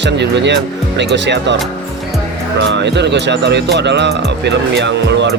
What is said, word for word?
Judulnya Negosiator. Nah, itu Negosiator itu adalah film yang luar